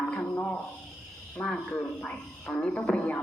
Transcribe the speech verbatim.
ข้างนอกมากเกินไปตอนนี้ต้องพยายาม